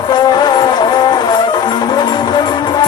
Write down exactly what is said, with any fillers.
(no speech)